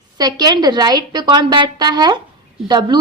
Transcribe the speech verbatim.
second right पे कौन बैठता है, डब्ल्यू